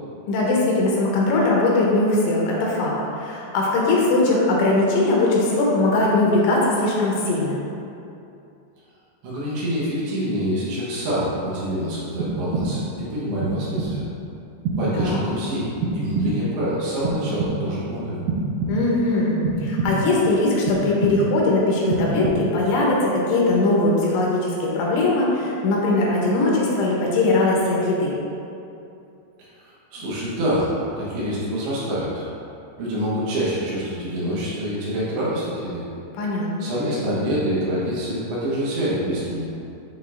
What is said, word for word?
Да, действительно, самоконтроль работает не у всех, это факт. А в каких случаях ограничения лучше всего помогают не увлекаться слишком сильно? Ограничения эффективнее, если человек сам мотивирован соблюдать баланс и понимает последствия. Поддержка Так. друзей и внедрение правил с самого начала тоже помогают. Мгм. А есть ли риск, что при переходе на пищевые таблетки появятся какие-то новые психологические проблемы, например, одиночество или потеря радости от еды? Слушай, да, такие риски возрастают. Люди могут чаще чувствовать одиночество и терять радость от еды. Понятно. Совместные обеды и традиции поддерживают связь с близкими.